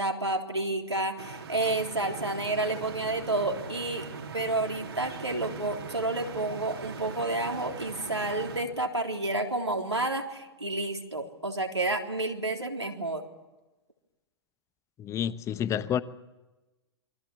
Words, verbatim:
paprika, eh, salsa negra, le ponía de todo. Y pero ahorita que lo solo le pongo un poco de ajo y sal de esta parrillera como ahumada y listo. O sea, queda mil veces mejor. Sí, sí, sí, tal cual.